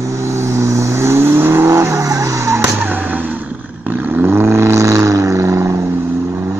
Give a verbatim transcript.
(no speech)